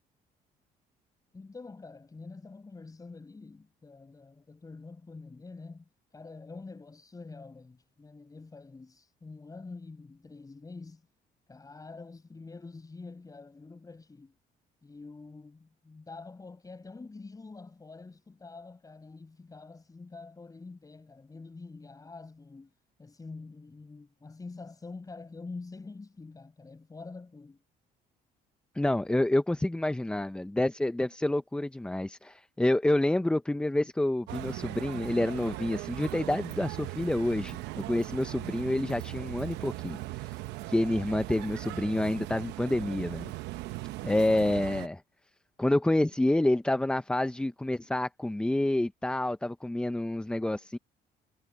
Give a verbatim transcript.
Então, cara, que nem nós estávamos conversando ali da, da, da tua irmã com o nenê, né? Cara, é um negócio surreal, velho. Tipo, minha nenê faz um ano e três meses. Cara, os primeiros dias, Pia, juro pra ti. Eu dava qualquer, até um grilo lá fora eu escutava, cara, e ficava assim, cara, com a orelha em pé, cara. Medo de engasgo, assim, um- um- um, uma sensação, cara, que eu não sei como te explicar, cara. É fora da cor. Não, eu, eu consigo imaginar, velho. Deve ser, deve ser loucura demais. Eu, eu lembro a primeira vez que eu vi meu sobrinho, ele era novinho, assim, de a idade da sua filha hoje. Eu conheci meu sobrinho, ele já tinha um ano e pouquinho. Que minha irmã teve meu sobrinho, ainda tava em pandemia, velho. É... Quando eu conheci ele, ele tava na fase de começar a comer e tal, tava comendo uns negocinhos.